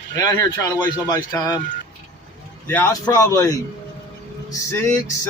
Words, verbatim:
I ain't out here trying to waste nobody's time. Yeah, I was probably six,